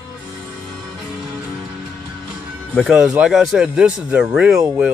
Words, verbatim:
Because like I said, this is the real Will